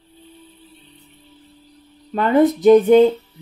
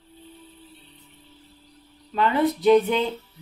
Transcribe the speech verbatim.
माणूस जे जे